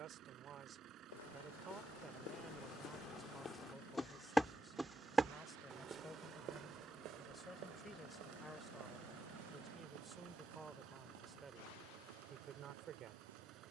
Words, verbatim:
just and wise, but it taught that a man was not responsible for his sins. His master had spoken to him of a certain treatise of Aristotle, which he would soon be called upon to study. He could not forget.